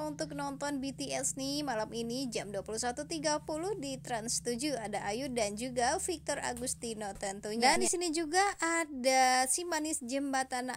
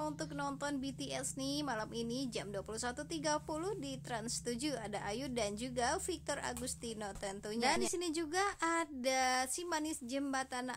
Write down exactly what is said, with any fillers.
Untuk nonton B T S nih malam ini jam dua puluh satu tiga puluh di Trans tujuh, ada Ayu dan juga Victor Agustino tentunya. Dan di sini juga ada Si Manis Jembatan